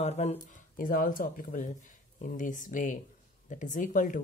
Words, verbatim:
R one is also applicable in this way. That is equal to